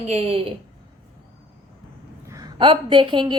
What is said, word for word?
अब देखेंगे